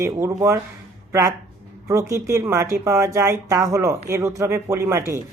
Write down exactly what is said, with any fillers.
উর্বর প্রাক প্রকৃতির মাটি পাওয়া যায় তা হলো এর উত্তর হবে পলি মাটি।